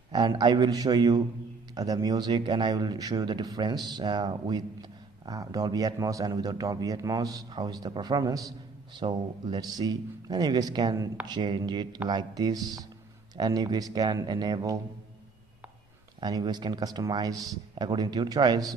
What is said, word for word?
and I will show you uh, the music, and I will show you the difference uh, with uh, Dolby Atmos and without Dolby Atmos, how is the performance. So let's see. And you guys can change it like this, and you guys can enable, and you guys can customize according to your choice.